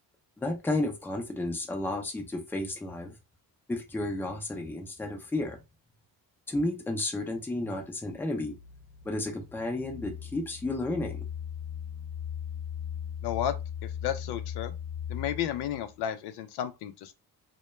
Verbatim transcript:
That kind of confidence allows you to face life with curiosity instead of fear, to meet uncertainty not as an enemy, but as a companion that keeps you learning. Know what? If that's so true, then maybe the meaning of life isn't something to